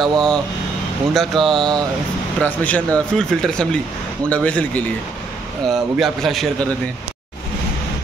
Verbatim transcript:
Honda का transmission fuel filter assembly Honda vessel के लिए, वो भी आपके साथ शेयर कर देते हैं।